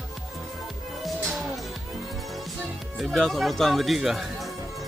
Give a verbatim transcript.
Ребята, вот там Рига.